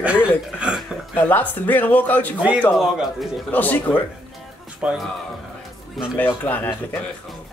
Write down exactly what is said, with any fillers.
Heerlijk. Nou, laatste weer een walkoutje. Weer een walkout is echt wel ziek hoor. Spanje. Dan ben je al klaar eigenlijk hè.